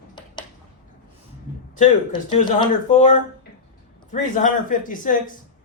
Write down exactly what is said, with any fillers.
two, because two is one hundred four. three is one hundred fifty-six.